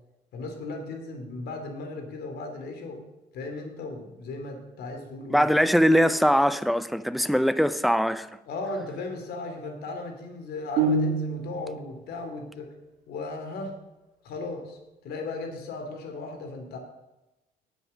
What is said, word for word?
فالناس كلها بتنزل من بعد المغرب كده وبعد العشاء، فاهم انت، وزي ما انت عايز تقول بعد كده. العشاء دي اللي هي الساعة عشرة أصلا، أنت بسم الله كده الساعة عشرة. اه انت فاهم الساعه عشرة، فانت على ما تنزل على ما تنزل وتقعد وبتاع وت... وها خلاص تلاقي بقى جت الساعه اتناشر واحده، فانت